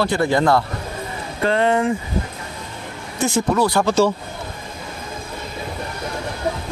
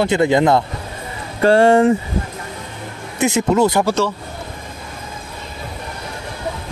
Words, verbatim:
逛街的人呢、啊，跟迪士尼布鲁差不多。